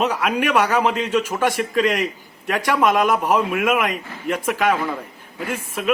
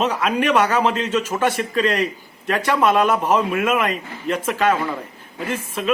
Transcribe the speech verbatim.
मग अन्य भागामधील जो छोटा शेतकरी आहे त्याच्या मालाला भाव मिळणार नाही याचं काय होणार आहे? म्हणजे सगळं